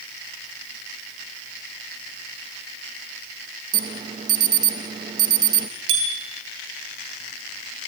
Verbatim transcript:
(no speech)